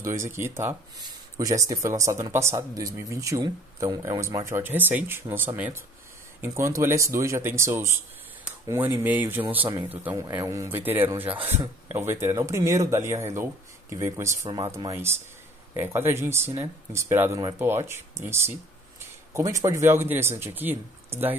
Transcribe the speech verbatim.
dois aqui, tá? O G S T foi lançado ano passado, em dois mil e vinte e um, então é um smartwatch recente, lançamento. Enquanto o L S dois já tem seus um ano e meio de lançamento, então é um veterano já. É um veterano, é o primeiro da linha Hello, que veio com esse formato mais é, quadradinho em si, né? Inspirado no Apple Watch em si. Como a gente pode ver algo interessante aqui, da